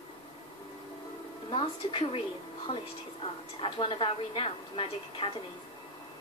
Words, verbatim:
Master Kerillian polished his art at one of our renowned magic academies.